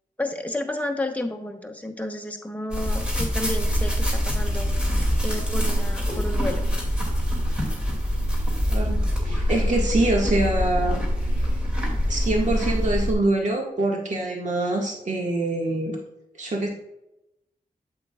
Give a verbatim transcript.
Pues se la pasaban todo el tiempo juntos, entonces es como que también sé que está pasando eh, por una, por un duelo. Claro. Es que sí, o sea, cien por ciento es un duelo porque además eh, yo que